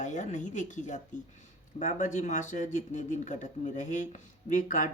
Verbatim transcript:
या नहीं देखी जाती। बाबा जी महाशय जितने दिन कटक में रहे वे काट